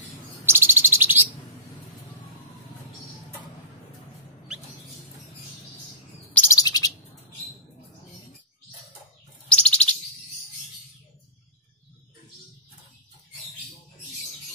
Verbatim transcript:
(no speech)